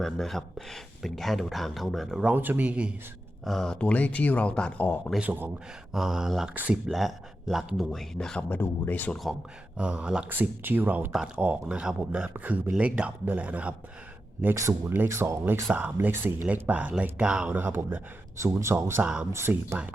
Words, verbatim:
นั้นนะครับเป็นแค่แนวทางเท่านั้นเราจะมีตัวเลขที่เราตัดออกในส่วนของหลักสิบและหลักหน่วยนะครับมาดูในส่วนของหลักสิบที่เราตัดออกนะครับผมนะคือเป็นเลขดับนั่นแหละนะครับเลขศูนย์เลขสองเลขสามเลขสี่เลขแปดเลขเก้านะครับผมนะศูนย์ สอง สาม สี่ แปด